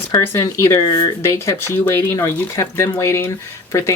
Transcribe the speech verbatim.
person, either they kept you waiting or you kept them waiting for things